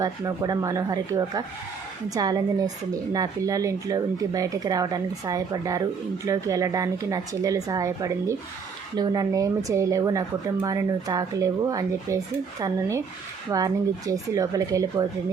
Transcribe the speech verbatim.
ఆత్మ కూడా మనోహర్కి ఒక ఛాలెంజ్ని ఇస్తుంది. నా పిల్లలు ఇంట్లో ఇంటి బయటకు రావడానికి సహాయపడ్డారు, ఇంట్లోకి వెళ్ళడానికి నా చెల్లెలు సహాయపడింది, నువ్వు నన్ను ఏమి చేయలేవు, నా కుటుంబాన్ని నువ్వు తాకలేవు అని చెప్పేసి తనని వార్నింగ్ ఇచ్చేసి లోపలికి వెళ్ళిపోతుంది.